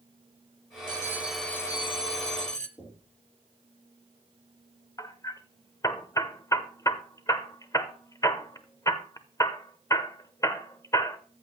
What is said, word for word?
(no speech)